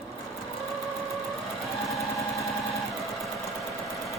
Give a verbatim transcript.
(no speech)